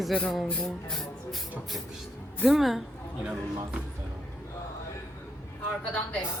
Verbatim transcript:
Güzel oldu. Çok yakıştı. Değil mi? İnanılmaz güzel oldu. Arkadan da eksik.